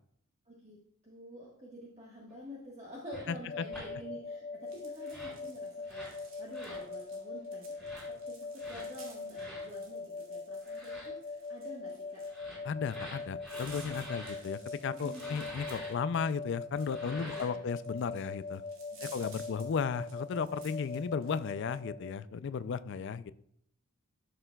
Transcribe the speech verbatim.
Oh gitu, oke jadi paham banget nih soal konten kayak gini. Nah tapi Kakak ada nggak sih ngerasa kayak, "Aduh udah dua tahun pengen cepet-cepet nih tapi gagal nggak ada buahnya," gitu, kayak perasaan kayak gitu ada nggak sih, Kak? Ada Kak, ada, tentunya ada gitu ya. Ketika aku, "Nih ini kok lama," gitu ya, kan dua tahun itu bukan waktu yang sebentar ya gitu. "Eh kok nggak berbuah-buah?" Aku tuh udah overthinking, "Ini berbuah nggak ya?" Gitu ya, "Ini berbuah nggak ya?" Gitu.